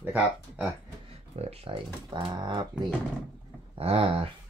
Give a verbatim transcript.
นะครับอ่ะเปิดใส่ปั๊บนี่อ่า